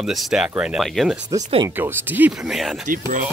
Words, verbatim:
this stack right now. My goodness, this thing goes deep, man. Deep, bro.